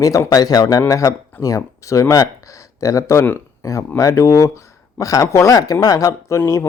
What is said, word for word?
นี่ต้องไปแถวนั้นนะครับนี่ครับสวยมากแต่ละต้นนะครับมาดูมะขามโคราชกันบ้างครับต้นนี้ผม